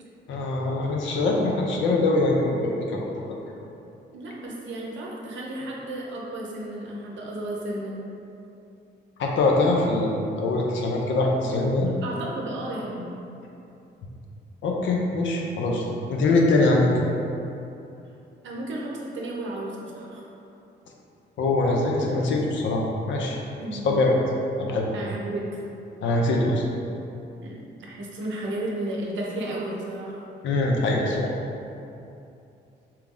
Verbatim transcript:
آه، هو كان شغال ما كانش جامد أوي يعني، والدي كان أكبر على فكرة. لا بس يعني تعرف تخلي حد اكبر سنا او حد اصغر سنا. حتى وقتها في ال- أول التسعينات كده، واحد وتسعين باين. اعتقد اه يعني. أوكي ماشي خلاص. أنت مين التاني عندك؟ أنا ممكن احط في التانية ام العروسه بصراحه. هو أنا إزاي أنا نسيته الصراحة، ماشي بس هو جامد، أنا بحبه. انا بحبه جدا. أنا نسيته أصلا. مم. احسه من الحاجات ال- الدافيه قوي بصراحه. امم حقيقة الصراحة.